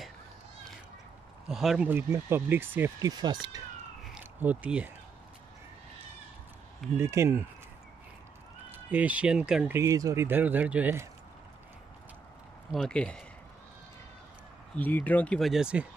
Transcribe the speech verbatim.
हर मुल्क में public safety first होती है, लेकिन एशियन कंट्रीज़ और इधर उधर जो है वहाँ के लीडरों की वजह से